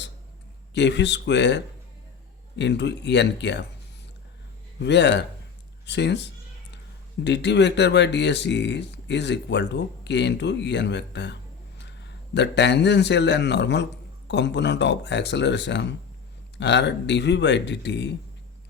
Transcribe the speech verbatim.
kf square into n cap, where since dt vector by ds is, is equal to k into n vector, the tangential and normal component of acceleration are dv by dt